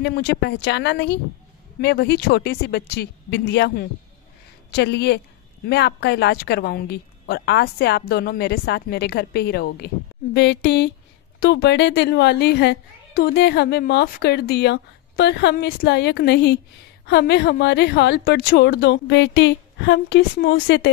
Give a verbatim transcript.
ने मुझे पहचाना नहीं? मैं वही छोटी सी बच्ची बिंदिया हूँ। चलिए मैं आपका इलाज करवाऊंगी और आज से आप दोनों मेरे साथ मेरे घर पे ही रहोगे। बेटी तू बड़े दिल वाली है, तूने हमें माफ़ कर दिया, पर हम इस लायक नहीं, हमें हमारे हाल पर छोड़ दो। बेटी हम किस मुंह से